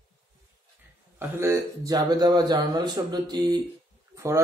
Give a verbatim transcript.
আসলে জাবেদা বা জার্নাল শব্দটি